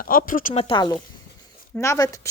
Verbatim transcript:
oprócz metalu. Nawet